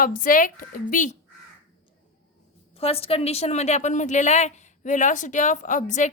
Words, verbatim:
Object B. First कंडिशनमध्ये आपण म्हटलेलं आहे व्हेलॉसिटी ऑफ ऑब्जेक्ट